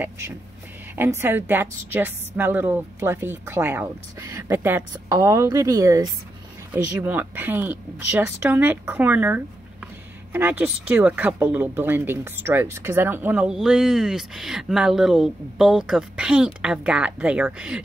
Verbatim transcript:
section. And so that's just my little fluffy clouds. But that's all it is, is you want paint just on that corner. And I just do a couple little blending strokes because I don't want to lose my little bulk of paint I've got there.